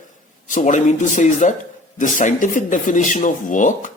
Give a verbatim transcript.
So what I mean to say is that the scientific definition of work